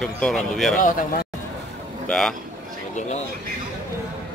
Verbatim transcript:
Motor anduviera. ¿Verdad?